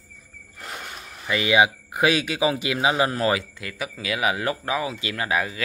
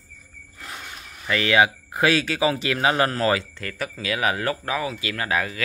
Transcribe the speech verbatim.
Thì khi cái con chim nó lên mồi thì tức nghĩa là lúc đó con chim nó đã